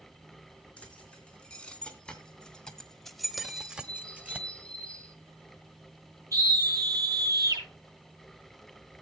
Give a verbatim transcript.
(no speech)